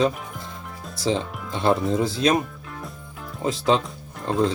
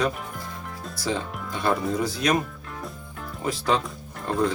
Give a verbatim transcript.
Це гарний роз'єм. Ось так виглядає.